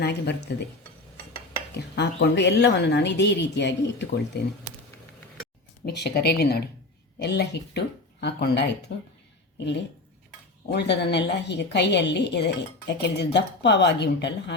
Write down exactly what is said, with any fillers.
ಚೆನ್ನಾಗಿ ಬರ್ತದೆ. ಹಾಕ್ಕೊಂಡು ಎಲ್ಲವನ್ನು ನಾನು ಇದೇ ರೀತಿಯಾಗಿ ಇಟ್ಟುಕೊಳ್ತೇನೆ. ವೀಕ್ಷಕರಲ್ಲಿ ನೋಡಿ, ಎಲ್ಲ ಹಿಟ್ಟು ಹಾಕ್ಕೊಂಡಾಯಿತು. ಇಲ್ಲಿ ಉಳಿದದನ್ನೆಲ್ಲ ಹೀಗೆ ಕೈಯಲ್ಲಿ, ಯಾಕೆಂದರೆ ದಪ್ಪವಾಗಿ ಉಂಟಲ್ಲ